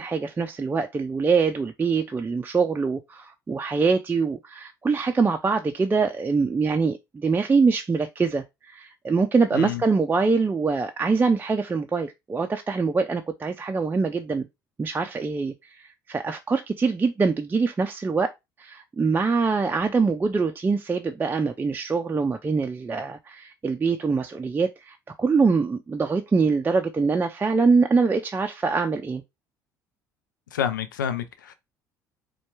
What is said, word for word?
حاجة في نفس الوقت، الولاد والبيت والشغل و وحياتي وكل حاجة مع بعض كده آمم، يعني دماغي مش مركّزة، ممكن أبقى إمم. ماسكة الموبايل وعايزة أعمل حاجة في الموبايل، وأقعد أفتح الموبايل أنا كنت عايزة حاجة مهمة جدًا مش عارفة إيه هي، فأفكار كتير جدًا بتيجي لي في نفس الوقت، مع عدم وجود روتين ثابت بقى ما بين الشغل وما بين ال البيت والمسؤوليات، فكلّه م ضاغطني لدرجة إن أنا فعلًا أنا ما بقيتش عارفة أعمل إيه. فاهمِك، فاهمِك.